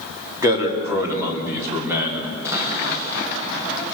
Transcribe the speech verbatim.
Scattered prone among these were men,